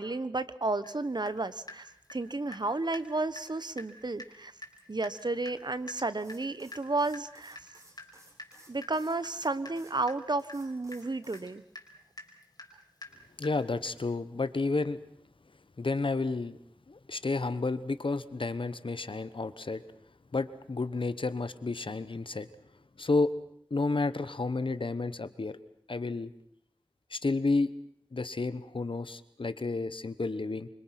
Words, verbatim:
smiling but also nervous, thinking how life was so simple yesterday and suddenly it was become a something out of a movie today. Yeah, that's true. But even then, I will stay humble because diamonds may shine outside, but good nature must be shine inside. So, no matter how many diamonds appear, I will still be the same who knows like a simple living.